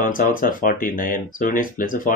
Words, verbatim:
seven sevens are forty-nine. seven eights plus